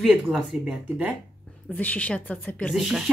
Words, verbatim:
Цвет глаз, ребятки, да? Защищаться от соперника. Защищаться.